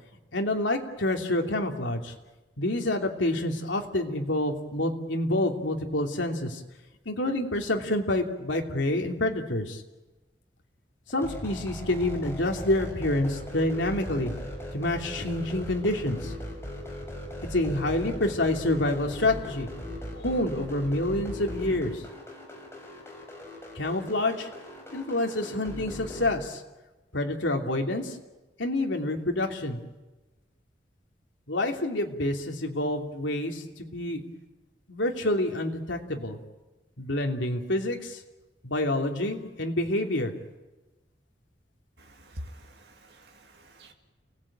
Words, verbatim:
And unlike terrestrial camouflage, these adaptations often involve, mul- involve multiple senses, including perception by, by prey and predators. Some species can even adjust their appearance dynamically to match changing conditions. It's a highly precise survival strategy, honed over millions of years. Camouflage influences hunting success, predator avoidance, and even reproduction. Life in the abyss has evolved ways to be virtually undetectable, blending physics, biology, and behavior.